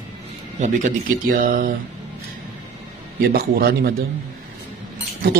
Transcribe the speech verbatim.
Grabe ka dikit ya ya bakura ni madam. Puto